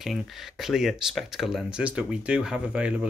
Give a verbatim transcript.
clear spectacle lenses that we do have available